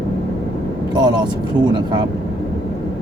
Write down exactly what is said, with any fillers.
ก็รอสักครู่นะครับ